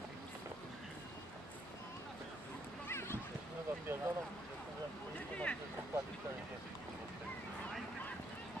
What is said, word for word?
Zapierdalam, że powiem, że